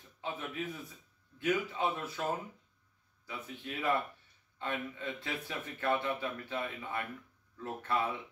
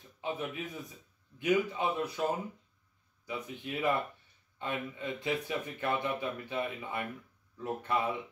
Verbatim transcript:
also dieses gilt also schon, dass sich jeder ein äh, Testzertifikat hat, damit er in einem Lokal